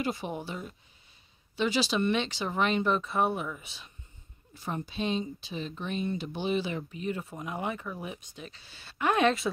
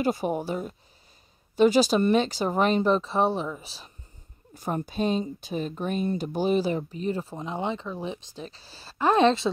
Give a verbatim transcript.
beautiful. They're, they're just a mix of rainbow colors. From pink to green to blue. They're beautiful. And I like her lipstick. I actually